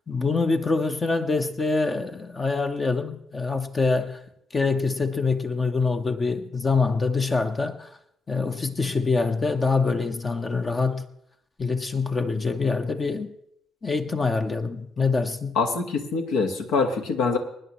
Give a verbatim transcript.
Bunu bir profesyonel desteğe ayarlayalım. E, haftaya gerekirse tüm ekibin uygun olduğu bir zamanda dışarıda, e, ofis dışı bir yerde, daha böyle insanların rahat iletişim kurabileceği bir yerde bir eğitim ayarlayalım. Ne dersin? Aslında kesinlikle süper fikir. Ben zaten